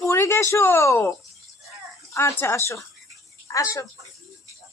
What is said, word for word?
পড়ে গেছো? আচ্ছা আসো আসো।